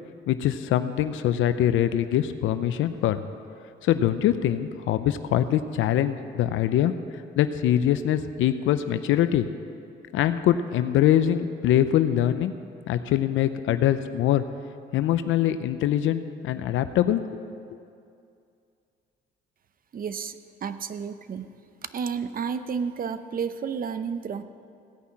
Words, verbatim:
which is something society rarely gives permission for. So, don't you think hobbies quietly challenge the idea that seriousness equals maturity? And could embracing playful learning actually make adults more emotionally intelligent and adaptable? Yes, absolutely. And I think uh, playful learning through